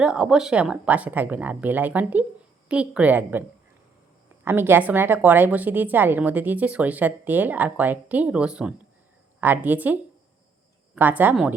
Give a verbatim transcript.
অবশ্যই আমার পাশে থাকবেন আর বেল আইকনটি ক্লিক করে রাখবেন। আমি গ্যাস ওভেনে একটা কড়াই বসিয়ে দিয়েছি আর এর মধ্যে দিয়েছি সরিষার তেল আর কয়েকটি রসুন আর দিয়েছি কাঁচা মরিচ।